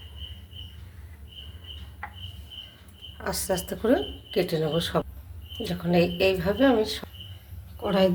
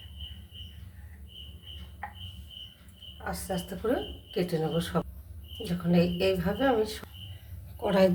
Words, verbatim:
আস্তে আস্তে করে কেটে নেব সব। যখন এইভাবে আমি কড়াই